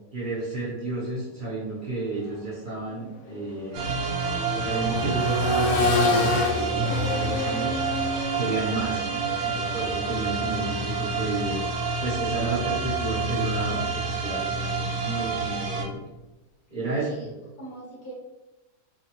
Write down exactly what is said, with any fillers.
querer ser dioses sabiendo que ellos ya estaban, eh, o sea, digamos que ellos ya estaban subidos y querían, querían más. Entonces por eso querían tener sus hijos prohibidos. Pues esa era la perspectiva que le daba, pues claro, en ese momento era eso. Sí, como así que